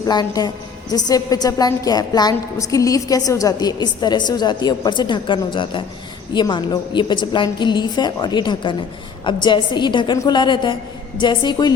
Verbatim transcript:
Plant है, जिससे pitcher plant क्या है, प्लांट उसकी लीफ कैसे हो जाती है, इस तरह से हो जाती है, ऊपर से ढक्कन हो जाता है। ये मान लो ये पिचर प्लांट की लीफ है और ये ढक्कन है। अब जैसे ये ढक्कन खुला रहता है, जैसे ही कोई